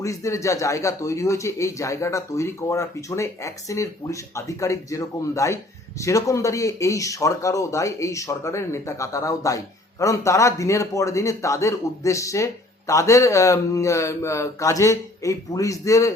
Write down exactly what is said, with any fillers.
পুলিশদের যা জায়গা তৈরি হয়েছে, এই জায়গাটা তৈরি করার পিছনে এক শ্রেণীর পুলিশ আধিকারিক যেরকম দায়ী, সেরকম দাঁড়িয়ে এই সরকারও দায়ী, এই সরকারের নেতা কাতারাও দায়ী। কারণ তারা দিনের পর দিনে তাদের উদ্দেশ্যে, তাদের কাজে এই পুলিশদের